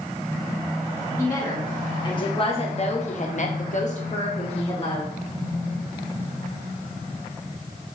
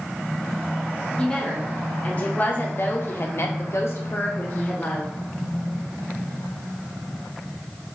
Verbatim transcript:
He met her, and it was as though he had met the ghost of her whom he had loved.